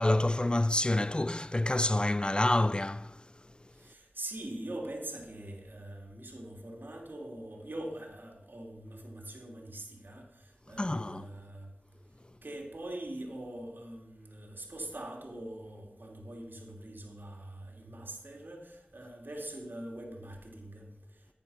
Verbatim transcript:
la tua formazione. Tu per caso hai una laurea? Sì, io penso che eh, mi sono formato, io eh, ho una formazione umanistica Ah, eh, che poi ho ehm, spostato quando poi mi sono preso la- il master eh, verso il web marketing.